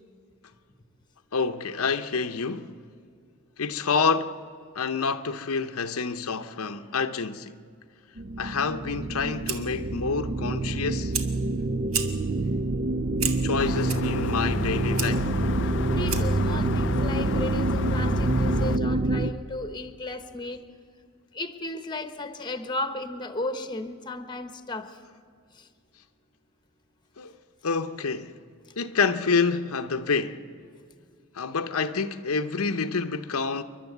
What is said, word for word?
Okay, I hear you. It's hard and not to feel a sense of um, urgency. I have been trying to make more conscious choices in my daily life. Me too, small things like reducing plastic usage or trying to eat less meat. It feels like such a drop in the ocean, sometimes tough. Okay, it can feel uh, the way, Uh, but I think every little bit counts.